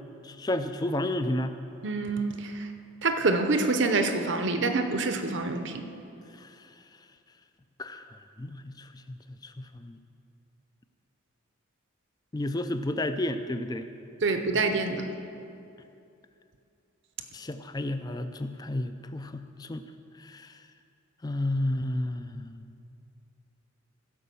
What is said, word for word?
算是厨房用品吗？嗯，它可能会出现在厨房里，但它不是厨房用品。可能会出现在厨房里。你说是不带电，对不对？对，不带电的。小孩也拿得重，它也不很重。嗯，